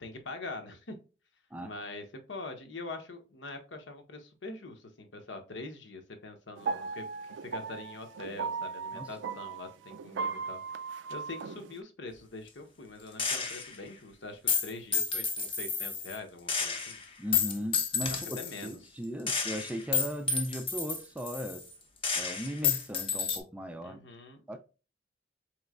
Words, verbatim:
tem que pagar, né? Ah, tá. Mas você pode. E eu acho, na época eu achava um preço super justo, assim, pra, sei lá, três dias, você pensando no que, que você gastaria em hotel, sabe? Nossa. Alimentação, lá você tem comida e tal. Eu sei que subiu os preços desde que eu fui, mas eu lembro que era um preço bem justo. Eu acho que os três dias foi tipo uns seiscentos reais, alguma coisa assim. Uhum. Mas, Acho que pô, até três menos. dias? Eu achei que era de um dia pro outro só. É, é uma imersão, então, um pouco maior. Uhum.